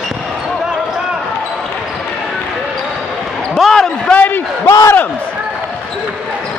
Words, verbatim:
Bottoms, baby! Bottoms!